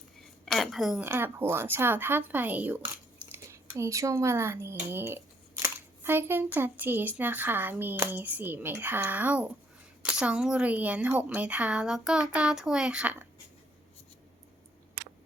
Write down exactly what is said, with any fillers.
แอบหึงแอบหวงชาวธาตุไฟอยู่ในช่วงเวลานี้ไพ่ขึ้นจัดจีสนะคะมีสี่ไม้เท้าสองเหรียญหกไม้เท้าแล้วก็เก้าถ้วยค่ะ